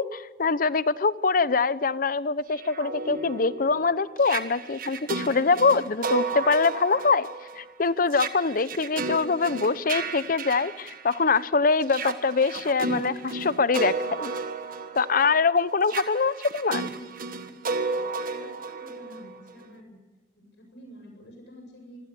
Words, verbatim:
আর যদি কোথাও পড়ে যায়, যে আমরা এভাবে চেষ্টা করি যে কেউ কি দেখলো আমাদেরকে, আমরা কি এখান থেকে সরে যাবো, দ্রুত উঠতে পারলে ভালো হয়। কিন্তু যখন দেখি যে কেউ ওইভাবে বসেই থেকে যায়, তখন আসলে এই ব্যাপারটা বেশ আহ, মানে হাস্যকরই দেখায়। তো আর এরকম কোনো ঘটনা আছে তোমার?